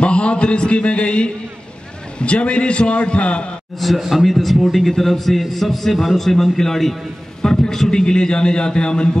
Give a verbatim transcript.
बहुत रिस्की में गई, जबीरी शॉट था। अमित स्पोर्टिंग की तरफ से सबसे भरोसेमंद खिलाड़ी परफेक्ट शूटिंग के लिए जाने जाते हैं अमन।